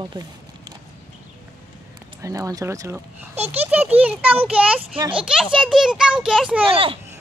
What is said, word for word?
Apa? Anak wan celuk-celuk. Iki jadi entong, guys. Iki jadi entong, guys.